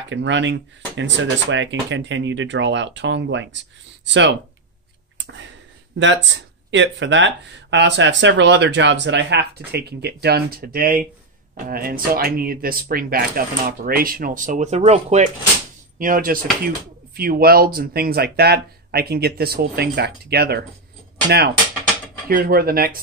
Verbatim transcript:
and running, and so this way I can continue to draw out tong blanks. So that's it for that. I also have several other jobs that I have to take and get done today, uh, and so I needed this spring back up and operational. So with a real quick, you know, just a few few welds and things like that, I can get this whole thing back together. Now, here's where the next